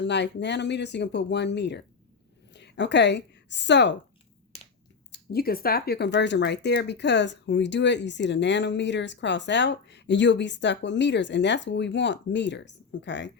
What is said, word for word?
knife nanometers, so you can put one meter. Okay, so you can stop your conversion right there, because when we do it, you see the nanometers cross out and you'll be stuck with meters, and that's what we want, meters. Okay,